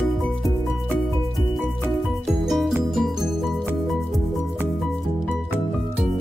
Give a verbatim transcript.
(no speech)